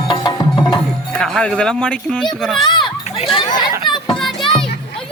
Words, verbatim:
காலுக்கு இதெல்லாம் மடிக்கணும்னு